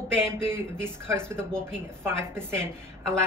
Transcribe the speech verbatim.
Bamboo viscose with a whopping five percent